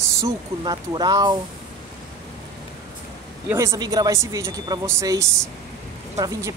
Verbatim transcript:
suco natural. E eu resolvi gravar esse vídeo aqui pra vocês, pra vir de